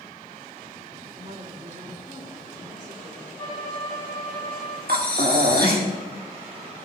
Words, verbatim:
Uh.